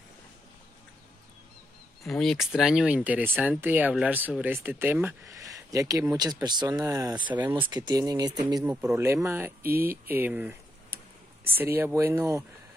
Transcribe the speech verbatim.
Muy extraño e interesante hablar sobre este tema, ya que muchas personas sabemos que tienen este mismo problema y eh, sería bueno